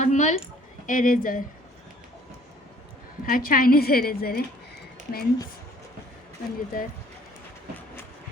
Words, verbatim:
normal eraser, हा Chinese eraser आहे men's म्हणजे तर